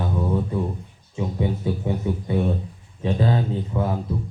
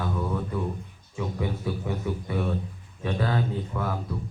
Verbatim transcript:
โหตุจงเป็นสุขเป็นสุขเถิดจะได้มีความทุกข์